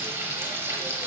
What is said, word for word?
(no speech)